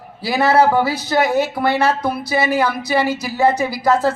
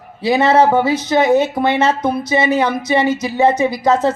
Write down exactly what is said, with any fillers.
येणारा भविष्य एक महिना तुमचे आणि आमचे आणि जिल्ह्याचे विकास